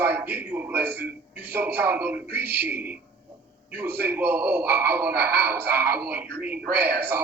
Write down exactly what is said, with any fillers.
I give you a blessing, you sometimes don't appreciate it. You will say, well, oh, I, I want a house, I, I want green grass, I